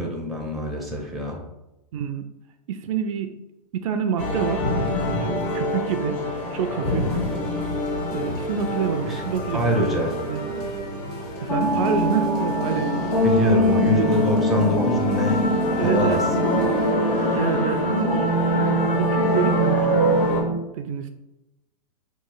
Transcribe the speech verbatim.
ben maalesef ya. Hmm. İsmini bir bir tane madde var. Köpük gibi. Çok hafif. Ee, İsmini hatırlayamadım. Işıklı hatırlayamadım. Ayrıca. Efendim? Ayrıca. Aynen. Biliyorum o yüzde doksan dokuz ne? Evet. Dediğiniz